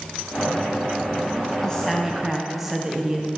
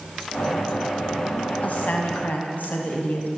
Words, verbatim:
A santa crap, said the idiot.